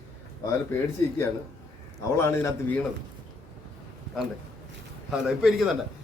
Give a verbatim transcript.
അവനെ പേടിച്ചിരിക്കുകയാണ്. അവളാണ് ഇതിനകത്ത് വീണത്. ആണ്ടേ അതെ ഇപ്പം ഇരിക്കുന്നുണ്ട്.